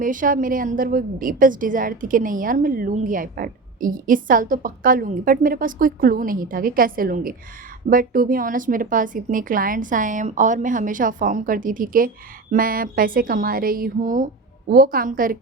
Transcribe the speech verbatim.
हमेशा मेरे अंदर वो डीपेस्ट डिज़ायर थी कि नहीं यार मैं लूँगी आईपैड, इस साल तो पक्का लूँगी, बट मेरे पास कोई क्लू नहीं था कि कैसे लूँगी। बट टू बी ऑनेस्ट मेरे पास इतने क्लाइंट्स आए हैं और मैं हमेशा अफर्म करती थी कि मैं पैसे कमा रही हूँ वो काम कर